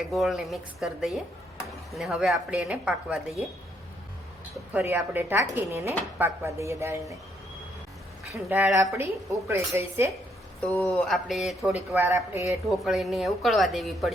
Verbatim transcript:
ગોળને mix કરી દઈએ ને હવે આપણે એને પાકવા દઈએ. તો ફરી આપણે ઢાંકીને એને પાકવા દઈએ દાળને. દાળ આપણી ઉકળી ગઈ છે તો આપણે થોડીક વાર આપણે ઢોકળીને ઉકળવા દેવી પડે.